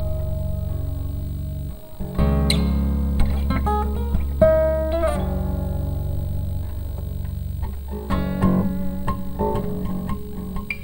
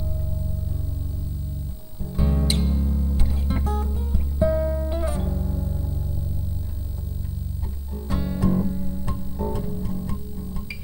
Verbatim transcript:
(no speech)